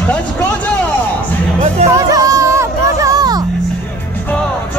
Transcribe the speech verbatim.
다시 꺼져! 꺼져! 꺼져! 꺼져!